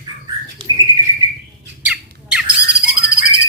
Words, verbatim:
(no speech)